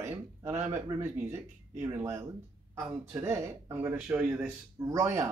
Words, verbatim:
And I'm at Rimmer's Music here in Leyland, and today I'm going to show you this Royale